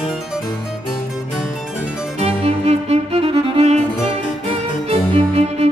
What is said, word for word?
(no speech)